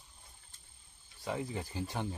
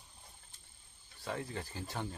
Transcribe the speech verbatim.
사이즈가 괜찮네.